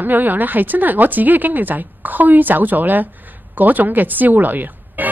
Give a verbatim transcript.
咁樣樣咧，係真係我自己嘅經歷就係驅走咗咧嗰種嘅焦慮啊。